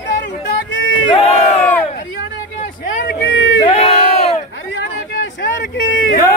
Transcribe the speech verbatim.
हरियाणा के शेर की, हरियाणा के शेर की।